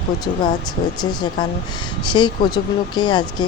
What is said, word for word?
কচু গাছ হয়েছে, সেখান সেই কচুগুলোকে আজকে